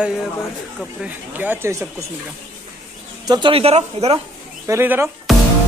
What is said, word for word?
ये पर कपड़े क्या चाहिए सब कुछ मिलेगा। चल चलो इधर आओ इधर आओ पहले इधर आओ।